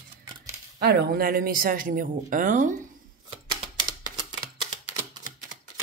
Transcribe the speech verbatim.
Alors, on a le message numéro un.